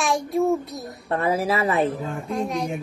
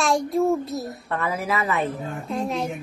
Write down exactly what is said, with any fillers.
Juby. Pangalan ni nanay? Nanay.